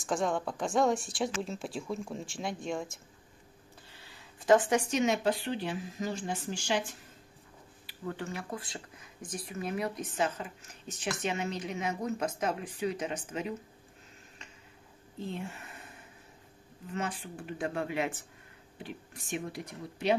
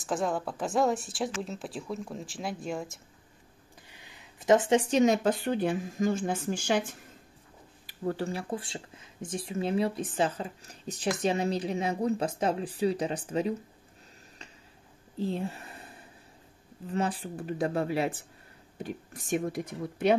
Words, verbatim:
Сказала, показала. Сейчас будем потихоньку начинать делать. В толстостенной посуде нужно смешать. Вот у меня ковшик. Здесь у меня мед и сахар. И сейчас я на медленный огонь поставлю, все это растворю. И в массу буду добавлять все вот эти вот пряности.